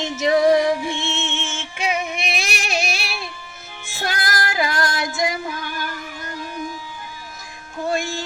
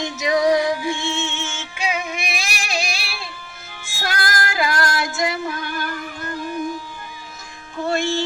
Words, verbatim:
जो भी कहे सारा जमाना, कोई